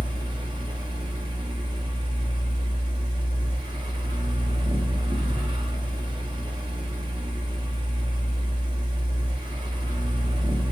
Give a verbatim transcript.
(no speech)